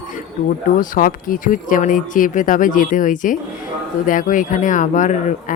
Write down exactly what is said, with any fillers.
টোটো সব কিছু মানে চেপে তবে যেতে হয়েছে। তো দেখো এখানে আবার